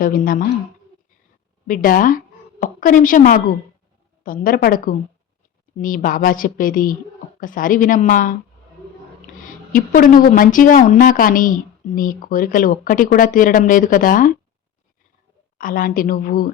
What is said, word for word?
విందామా? బిడ్డా, ఒక్క నిమిషం ఆగు, తొందరపడకు. నీ బాబా చెప్పేది ఒక్కసారి వినమ్మా. ఇప్పుడు నువ్వు మంచిగా ఉన్నా కానీ నీ కోరికలు ఒక్కటి కూడా తీరడం లేదు కదా. అలాంటి నువ్వు